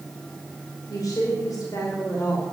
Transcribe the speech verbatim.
You shouldn't use tobacco at all.